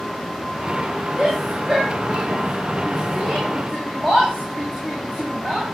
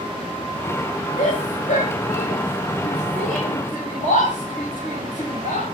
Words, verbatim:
(no speech)